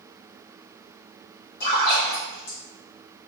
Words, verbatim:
(no speech)